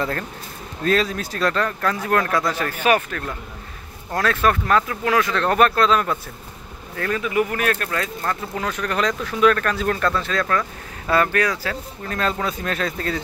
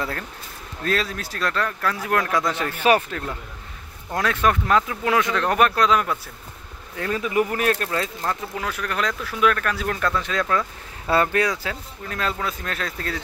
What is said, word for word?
দেখেন রিয়েল যে মিষ্টি কালারটা কাঞ্জিবরম কাতান শাড়ি সফট, এগুলো অনেক সফট, মাত্র পনেরোশো টাকা অবাক করা দামে পাচ্ছেন। এগুলো কিন্তু লোভনীয় একটা প্রাইস, মাত্র পনেরোশো টাকা হলে এত সুন্দর একটা কাঞ্জিবরম কাতান শাড়ি আপনারা পেয়ে যাচ্ছেন পূর্ণিমা আলপনা সিমিয়া সাইজ থেকে।